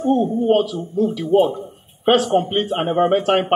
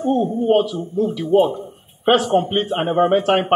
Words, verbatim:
who, who want to move the world. First, complete an environmental impact